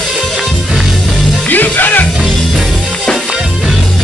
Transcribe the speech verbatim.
You better